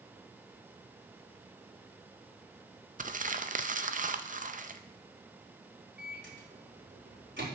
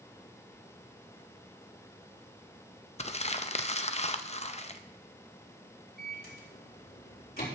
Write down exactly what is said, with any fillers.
(no speech)